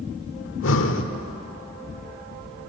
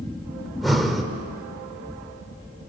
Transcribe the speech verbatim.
(no speech)